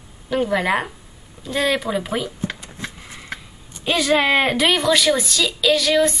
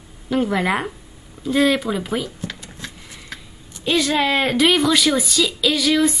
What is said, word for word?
Donc voilà, désolé pour le bruit. Et j'ai de Yves Rocher aussi. Et j'ai aussi